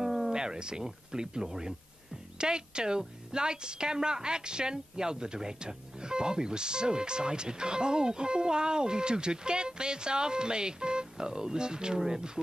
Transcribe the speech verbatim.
Embarrassing, bleeped Lorian. Take two. Lights, camera, action, yelled the director. Bobby was so excited. Oh, wow, he tooted. Get this off me. Oh, this is dreadful.